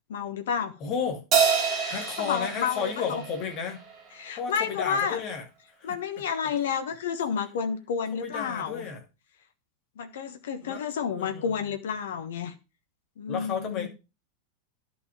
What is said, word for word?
เมาหรือเปล่า โอ้โฮ ถ้าเมา hardcore นะ เมา hardcore ยิ่งกว่าของผมอีกนะ เพราะว่าไมโท่ รไปด่เพราะาว่าเขาด้วยอะ มันไม่มีอะไรแล้ว ก็คือส่งมากวน โทๆ รหรไืปดอเปล่า? าด้วยอะ มันก็ ส คือ กแ็ล้ว คือส่งเออ มา กวนหรือเปล่าไง อืแล้วเขาทำไไม ม